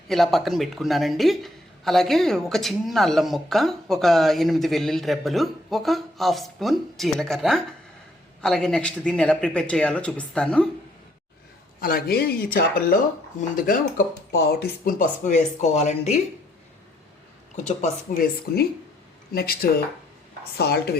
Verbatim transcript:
ఇలా పక్కన పెట్టుకున్నానండి. అలాగే ఒక చిన్న అల్లం ముక్క, ఒక ఎనిమిది వెల్లుల్లి రెబ్బలు, ఒక హాఫ్ స్పూన్ జీలకర్ర. అలాగే నెక్స్ట్ దీన్ని ఎలా ప్రిపేర్ చేయాలో చూపిస్తాను. అలాగే ఈ చేపల్లో ముందుగా ఒక పావు టీ స్పూన్ పసుపు వేసుకోవాలండి. కొంచెం పసుపు వేసుకుని నెక్స్ట్ సాల్ట్